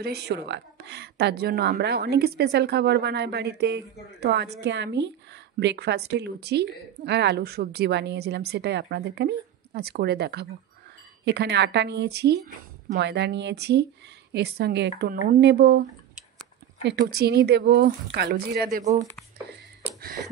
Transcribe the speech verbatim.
শুরুয়াত। তার জন্য আমরা অনেক স্পেশাল খাবার বানাই বাড়িতে। তো আজকে আমি ব্রেকফাস্টে লুচি আর আলু সবজি বানিয়েছিলাম, সেটাই আপনাদেরকে আমি আজ করে দেখাবো। এখানে আটা নিয়েছি, ময়দা নিয়েছি, এর সঙ্গে একটু নুন নেব, একটু চিনি দেব, কালো জিরা দেব,